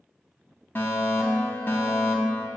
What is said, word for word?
(no speech)